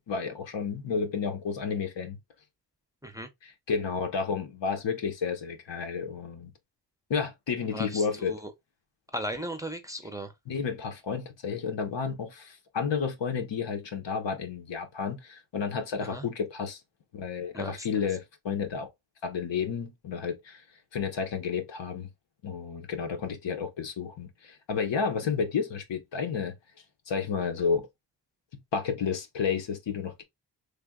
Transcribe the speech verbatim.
war ja auch schon, also bin ja auch ein großer Anime-Fan. Mhm. Genau, darum war es wirklich sehr, sehr geil und ja, definitiv Warst worth it. du alleine unterwegs oder? Nee, mit ein paar Freunden tatsächlich. Und da waren auch andere Freunde, die halt schon da waren in Japan. Und dann hat es halt einfach Aha, gut gepasst, weil einfach nice, nice. viele Freunde da auch gerade leben oder halt für eine Zeit lang gelebt haben. Und genau, da konnte ich die halt auch besuchen. Aber ja, was sind bei dir zum Beispiel deine, sag ich mal, so Bucketlist Places, die du noch